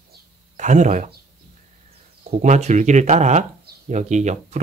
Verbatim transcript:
가늘어요. 고구마 줄기를 따라 여기 옆으로